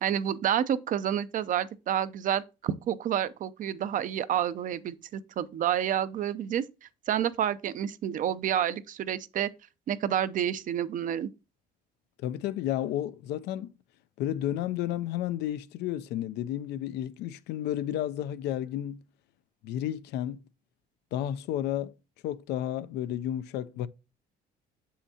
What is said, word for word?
Hani bu daha çok kazanacağız artık, daha güzel k- kokular, kokuyu daha iyi algılayabileceğiz, tadı daha iyi algılayabileceğiz. Sen de fark etmişsindir o bir aylık süreçte ne kadar değiştiğini bunların. Tabii tabii ya, o zaten böyle dönem dönem hemen değiştiriyor seni. Dediğim gibi ilk üç gün böyle biraz daha gergin biriyken daha sonra çok daha böyle yumuşak